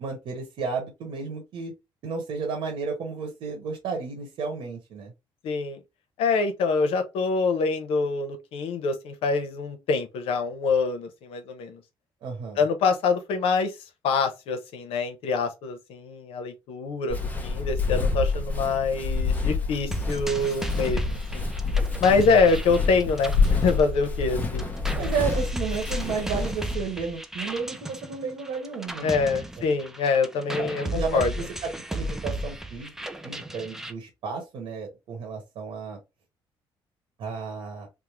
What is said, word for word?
manter esse hábito, mesmo que que não seja da maneira como você gostaria inicialmente, né. Sim. É, então, eu já tô lendo no Kindle, assim, faz um tempo já, um ano, assim, mais ou menos. Aham. Ano passado foi mais fácil, assim, né, entre aspas, assim, a leitura com o Kindle, esse ano eu tô achando mais difícil mesmo, assim. Mas é, é o que eu tenho, né, fazer o quê, assim. Mas é, nesse momento mais vale você ler no Kindle do que você não ler em lugar nenhum, É, né. sim, é, eu também eu Ainda mais que concordo. você tá em educação física, do espaço, né, com relação a a